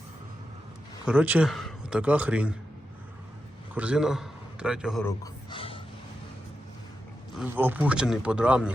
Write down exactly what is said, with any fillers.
Коротше, така хрінь. Корзина третього року. Опущений подрамник.